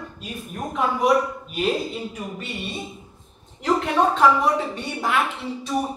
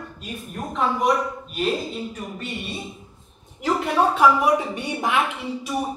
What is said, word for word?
if you convert A into B, you cannot convert B back into